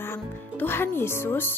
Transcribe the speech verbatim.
tentang Tuhan Yesus